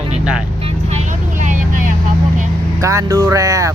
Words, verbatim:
นี้ได้การใช้แล้วดูแลยังไงอะคะพวกเนี้ยการดูแล